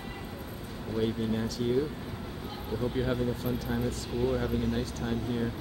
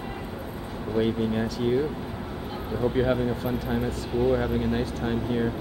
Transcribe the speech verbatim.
waving at you. We hope you're having a fun time at school. We're having a nice time here.